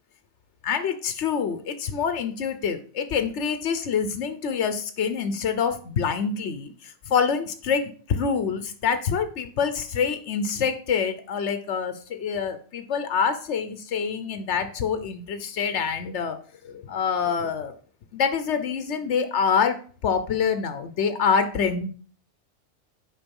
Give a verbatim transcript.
And it's true, it's more intuitive. It encourages listening to your skin instead of blindly following strict rules. That's why people stay instructed, uh, like uh, st- uh, people are saying, staying in that so interested, and uh, uh, that is the reason they are popular now. They are trend.